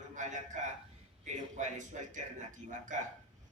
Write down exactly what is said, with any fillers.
mal acá, pero ¿cuál es su alternativa acá?